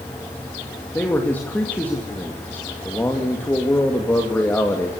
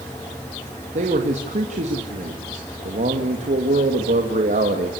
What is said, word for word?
They were his creatures of dreams, belonging to a world above reality.